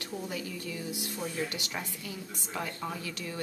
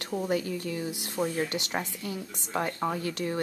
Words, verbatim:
tool that you use for your Distress inks, but all you do